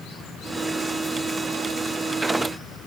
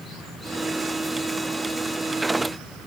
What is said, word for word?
(no speech)